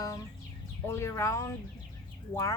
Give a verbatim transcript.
um, all year round warm